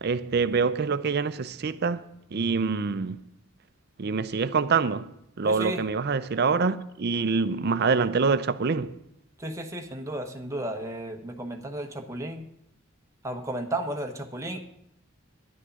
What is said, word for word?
Este, veo qué es lo que ella necesita y, mm, y me sigues contando Sí, lo, lo que me sí, ibas a decir ahora y más adelante lo del chapulín. sí, sí, sí, sin duda, sin duda. Eh, me comentas lo del Chapulín, ah, comentamos lo del Chapulín